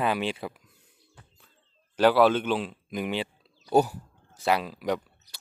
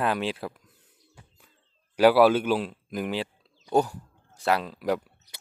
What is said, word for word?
ห้าเมตรครับแล้วก็เอาลึกลงหนึ่งเมตรโอ้สั่งแบบ